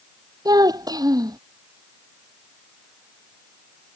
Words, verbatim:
Your turn.